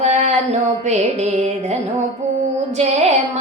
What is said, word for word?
ಪಡೆದನು ಪೂಜೆ